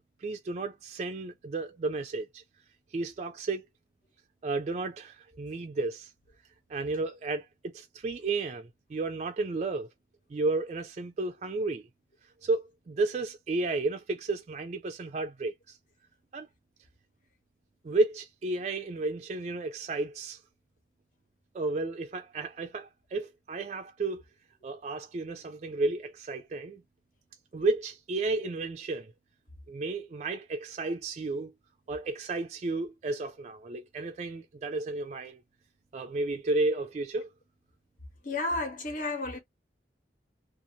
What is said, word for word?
please do not send the the message. He's toxic. Uh, do not need this. And you know, at it's three a.m, you are not in love, you're in a simple hungry. So this is AI, you know, fixes ninety percent heartbreaks. And which AI inventions, you know, excites? Oh well, if i if i if I have to uh, ask you, you know, something really exciting, which AI invention may might excites you or excites you as of now, like anything that is in your mind, uh, maybe today or future? Yeah, actually, I've already